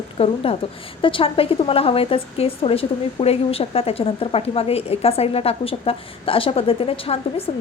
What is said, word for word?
करून राहतो. तर छानपैकी तुम्हाला हवं आहे तर केस थोडेसे तुम्ही पुढे घेऊ शकता, त्याच्यानंतर पाठीमागे एका साईडला टाकू शकता. तर अशा पद्धतीने छान तुम्ही